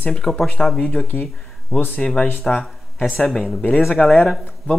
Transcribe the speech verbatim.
Sempre que eu postar vídeo aqui, você vai estar recebendo. Beleza, galera? Vamos